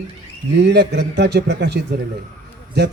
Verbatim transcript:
लिहिलेल्या ग्रंथाचे प्रकाशित झालेले आहे.